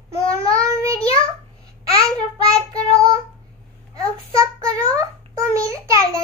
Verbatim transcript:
more more video and subscribe करो, सब करो तो मेरे चैनल